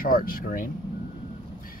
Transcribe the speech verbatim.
chart screen.